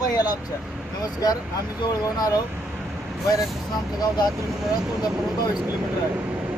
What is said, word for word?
आमच्या नमस्कार, आम्ही जवळगाव आलो. वैराग आमचं गाव दहा किलोमीटर आहे, तुळजापूर बावीस किलोमीटर आहे.